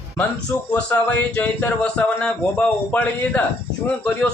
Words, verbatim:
મનસુખ વસાવાએ ચૈતર વસાવાના ગોબા ઉપાડી લીધા. શું કર્યો